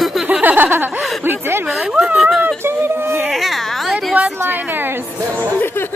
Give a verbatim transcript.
We did. We're like, wow, Jaden! Yeah, good one-liners.